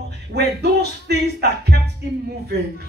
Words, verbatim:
were those things that kept him moving.